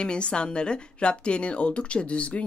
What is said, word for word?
insanları raptiyenin oldukça düzgün